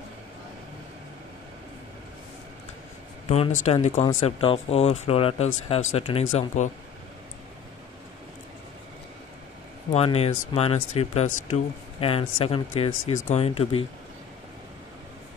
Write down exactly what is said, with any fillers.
To understand the concept of overflow, let us have certain example. One is minus three plus two, and second case is going to be